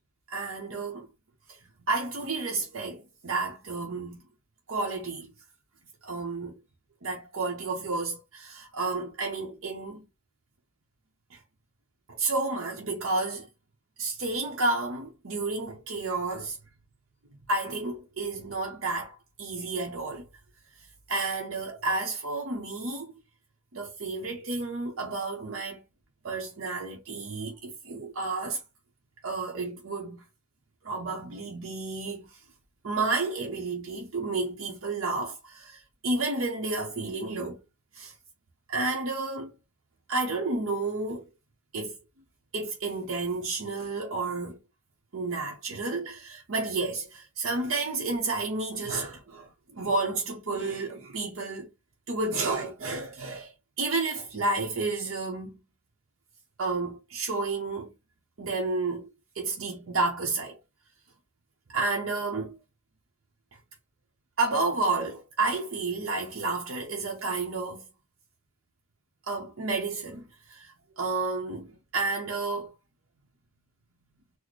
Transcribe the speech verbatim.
And um, I truly respect that um, quality, um, that quality of yours. Um, I mean, in so much because staying calm during chaos, I think, is not that easy at all. And uh, as for me, the favorite thing about my personality, if you ask, uh, it would probably be my ability to make people laugh even when they are feeling low. And uh, I don't know if it's intentional or natural, but yes, sometimes inside me just wants to pull people towards joy. Even if life is um, um, showing them its deep, darker side. And um, above all, I feel like laughter is a kind of uh, medicine. Um, and uh,